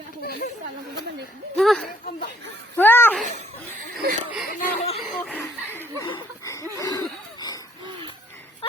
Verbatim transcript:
Wah.